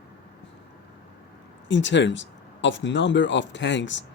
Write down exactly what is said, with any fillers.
In terms of number of tanks